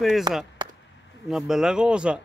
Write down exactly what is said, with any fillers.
spesa, una bella cosa.